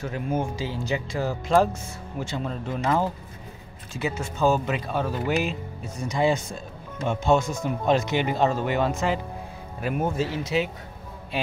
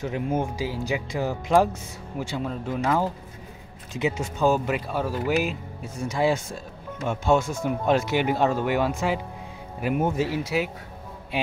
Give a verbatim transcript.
to remove the injector plugs, which I'm going to do now. To get this power brick out of the way, this entire uh, power system, all its cabling out of the way one side, remove the intake